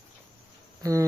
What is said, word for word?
Mm.